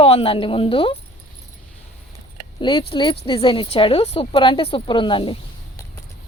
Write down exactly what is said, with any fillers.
బాగుందండి. ముందు లీప్స్ లీప్స్ డిజైన్ ఇచ్చాడు, సూపర్ అంటే సూపర్ ఉందండి.